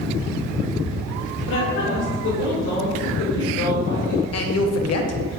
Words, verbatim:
And you'll forget?